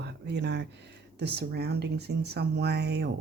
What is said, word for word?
you know, the surroundings in some way, or